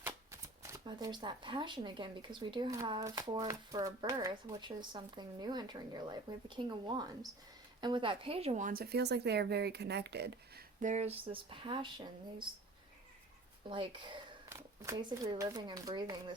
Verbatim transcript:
But there's that passion again, because we do have four for birth, which is something new entering your life. We have the King of Wands. And with that Page of Wands, it feels like they are very connected. There's this passion, these, like, basically living and breathing the